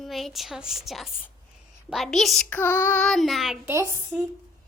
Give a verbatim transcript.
çalışacağız. Babişko neredesin?